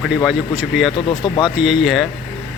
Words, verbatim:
पकड़ी बाजी कुछ भी है। तो दोस्तों बात यही है